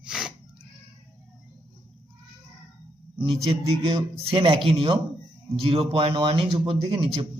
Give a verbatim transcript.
নিচের দিকে সেম একই নিয়ম, জিরো পয়েন্ট ওয়ান ইঞ্চ উপর দিকে, নিচে